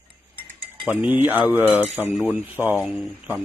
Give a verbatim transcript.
วันนี้เอาสำนวนซอง